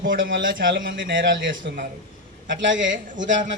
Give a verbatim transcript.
పోవడం వల్ల చాలామంది నేరాలు చేస్తున్నారు. అట్లాగే ఉదాహరణ